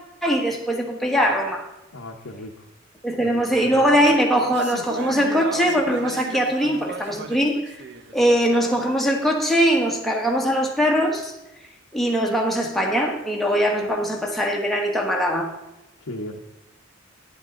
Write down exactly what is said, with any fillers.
y después de Pompeya a Roma. Ah, qué rico. Tenemos, y luego de ahí me cojo, nos cogemos el coche, volvemos aquí a Turín, porque estamos en Turín, eh, nos cogemos el coche y nos cargamos a los perros y nos vamos a España y luego ya nos vamos a pasar el veranito a Málaga. Sí.